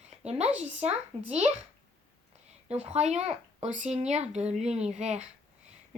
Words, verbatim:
Les magiciens dirent: « Nous croyons au Seigneur de l'univers.